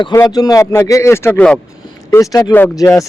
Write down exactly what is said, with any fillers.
খোলার জন্য আপনাকে স্টার্ট লক স্টার্ট লক যে আছে